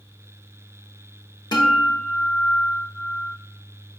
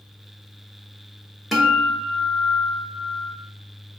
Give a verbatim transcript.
(no speech)